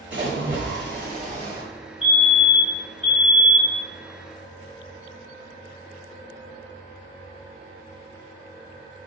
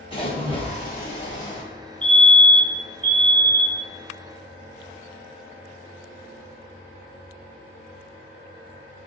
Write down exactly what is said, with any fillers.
(no speech)